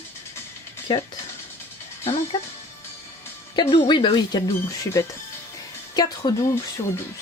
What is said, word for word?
quatre. Ah non, quatre quatre doubles, oui, bah oui, quatre doubles, je suis bête. quatre doubles sur douze.